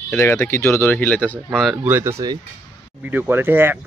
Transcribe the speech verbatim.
এই জায়গাতে কি জোরে জোরে হিলাইতেছে মানে ঘুরাইতেছে। এই ভিডিও কোয়ালিটি